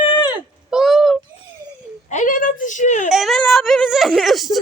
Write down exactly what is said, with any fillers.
Eren atışı. Eren abimizin üstü.